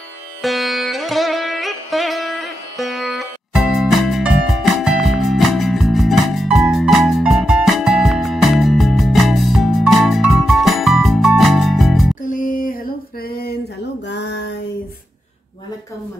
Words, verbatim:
Hello friends, hello guys, welcome.